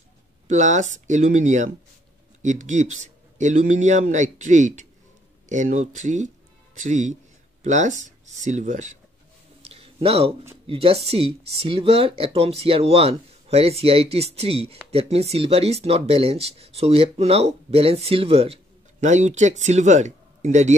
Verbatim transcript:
plus aluminium, it gives aluminium nitrate N O three three plus silver. Now you just see silver atoms here one, whereas here it is three. That means silver is not balanced. So we have to now balance silver. Now you check silver in the reaction.